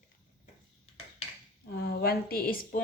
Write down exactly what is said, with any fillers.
Uh, one teaspoon